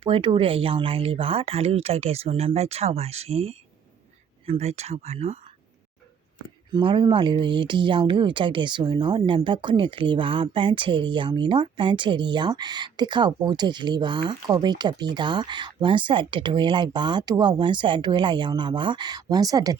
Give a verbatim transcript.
ပွဲတိုးတဲ့အရောင်လိုင်းလေးပါဒါလေးကိုကြိုက်တယ်ဆိုနံပါတ်၆ပါရှင်နံပါတ်၆ပါနော်မမတို့မလေးတို့ဒီရောင်လေးကိုကြိုက်တယ်ဆိုရင်တော့နံပါတ်ခုနှစ်ကလေးပါပန်းချယ်ရီရောင်လေးနော်ပန်းချယ်ရီရောင်တစ်ခေါက်ပိုးချိတ်ကလေးပါကော်ပိတ်ကပ်ပြီးသားone set တွဲလိုက်ပါသူကone set အတွဲလိုက်ရောင်းတာပါone set